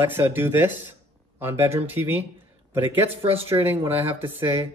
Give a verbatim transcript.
Alexa, do this on bedroom T V, but it gets frustrating when I have to say,